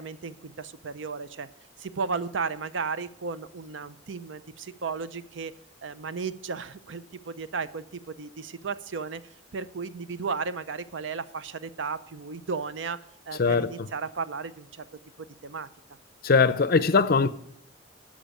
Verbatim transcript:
in quinta superiore, cioè si può valutare magari con un team di psicologi che eh, maneggia quel tipo di età e quel tipo di, di situazione, per cui individuare magari qual è la fascia d'età più idonea eh, certo. per iniziare a parlare di un certo tipo di tematica. Certo, hai citato anche